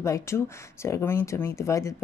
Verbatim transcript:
by two, so we're going to make divided by